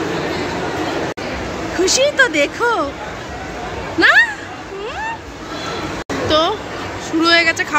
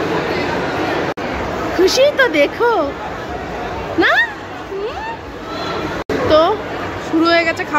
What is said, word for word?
खुशी तो देखो ना। तो শুরু হয়ে গেছে।